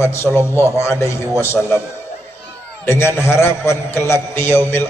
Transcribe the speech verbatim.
Sallallahu alaihi wasallam dengan harapan kelak di yaumil